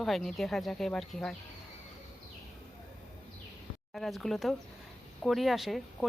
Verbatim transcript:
হয়নি, দেখা যাক এবার কি হয়। গাছগুলোতেও করি আসে।